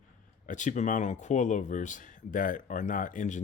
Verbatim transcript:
a cheap amount on coilovers that are not engineered